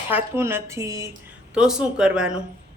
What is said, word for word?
ખાતું નથી તો શું કરવાનું?